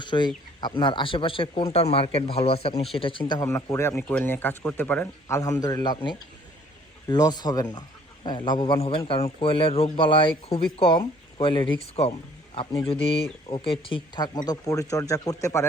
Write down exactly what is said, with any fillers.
অবশ্যই আপনার আশেপাশে কোনটার মার্কেট ভালো আছে আপনি সেটা চিন্তা ভাবনা করে আপনি কোয়েল নিয়ে কাজ করতে পারেন। আলহামদুলিল্লাহ আপনি লস হবেন না, হ্যাঁ লাভবান হবেন। কারণ কোয়েলের রোগবালাই খুবই কম, কোয়েলের রিস্ক কম। আপনি যদি ওকে ঠিকঠাক মতো পরিচর্যা করতে পারেন